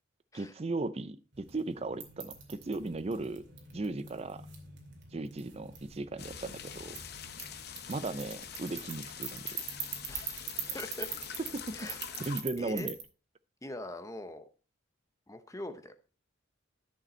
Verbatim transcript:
月曜日、月曜日か俺行ったの。月曜日の夜じゅうじからじゅういちじのいちじかんでやったんだけど、まだね、腕筋肉痛なんで。全然なもんね。え今もう木曜日だよ。